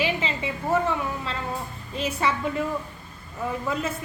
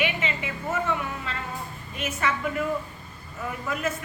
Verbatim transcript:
ఏంటంటే పూర్వము మనము ఈ సబ్బులు ఒళ్ళు